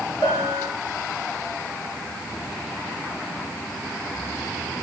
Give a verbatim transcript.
(no speech)